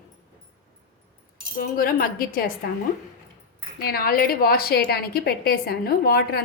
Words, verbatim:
గోంగూర మగ్గిచ్చేస్తాము. నేను already wash చేయడానికి పెట్టేశాను. వాటర్